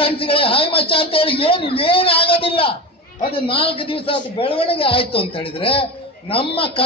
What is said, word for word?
Hi ಮಚ್ಚ ಅಂತ ಹೇಳಿ ಏನು ಏನಾಗೋದಿಲ್ಲ. ಅದು ನಾಲ್ಕು ದಿವಸ ಅದು ಬೆಳವಣಿಗೆ ಆಯ್ತು ಅಂತ ಹೇಳಿದ್ರೆ ನಮ್ಮ